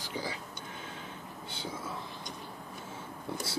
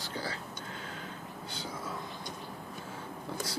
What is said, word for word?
this guy. So let's see.